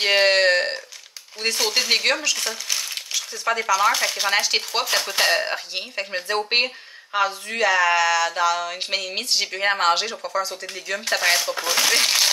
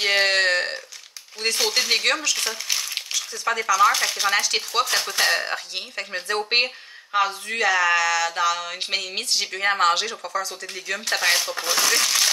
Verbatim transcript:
euh, ou des sautés de légumes. Je trouve ça, je trouve que c'est super dépanneur. Fait que j'en ai acheté trois puis ça coûte euh, rien. Fait que je me disais au pire, rendu à, dans une semaine et demie, si j'ai plus rien à manger, je vais pouvoir faire un sauté de légumes puis ça paraîtra pas.